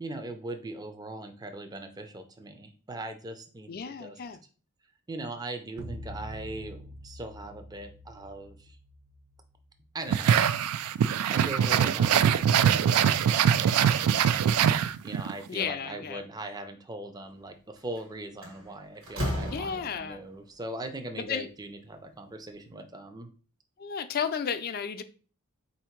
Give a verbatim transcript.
you know, it would be overall incredibly beneficial to me, but I just need to Yeah, yeah. just you know, I do think I still have a bit of I don't know. I feel you know, I feel like Yeah, I yeah. would I haven't told them, like, the full reason why I feel like I wanted to Yeah. move, so I think, I But maybe I then do need to have that conversation with them. Yeah, tell them that, you know, you just